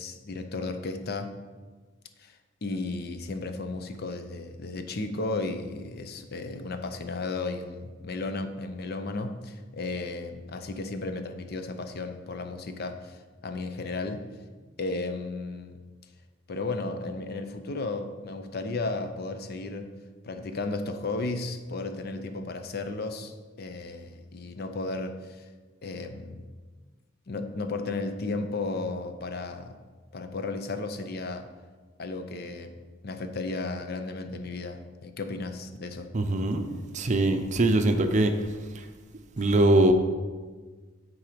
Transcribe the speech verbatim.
es director de orquesta y siempre fue músico desde, desde chico y es eh, un apasionado y un melómano, melómano eh, así que siempre me transmitió esa pasión por la música a mí en general. Eh, pero bueno, en, en el futuro me gustaría poder seguir practicando estos hobbies, poder tener el tiempo para hacerlos eh, y no poder, eh, no, no poder tener el tiempo para, para poder realizarlos sería algo que me afectaría grandemente en mi vida. ¿Qué opinas de eso? Uh-huh. Sí, sí, yo siento que lo